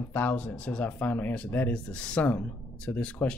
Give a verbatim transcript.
thousand is our final answer. That is the sum to this question.